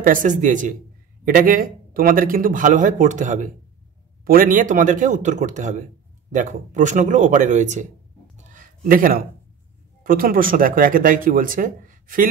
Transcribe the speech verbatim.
Passage দিয়েছে, এটাকে তোমাদের কিন্তু ভালোভাবে পড়তে হবে, পড়ে নিয়ে তোমাদেরকে উত্তর করতে হবে। দেখো প্রশ্নগুলো ওপারে রয়েছে, দেখে নাও। প্রথম প্রশ্ন দেখো, একের দাগে কি বলছে, ফিল